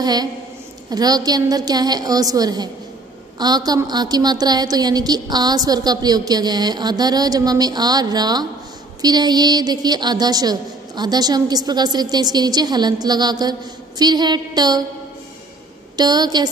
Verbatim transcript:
है, र के अंदर क्या है, अ स्वर है, आ का आ की मात्रा है तो यानी कि आ स्वर का प्रयोग किया गया है। आधा र जमा में आ, रा, फिर है ये देखिए आधा श, आधा श हम किस प्रकार से लिखते हैं, इसके नीचे हलंत लगाकर। फिर है ट, ट कैसे